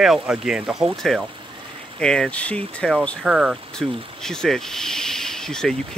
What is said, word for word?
again, the hotel, and she tells her to, she said, shh, she said, you can't.